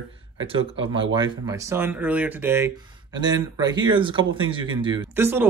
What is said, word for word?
I took of my wife and my son earlier today. And then right here, there's a couple things you can do. This little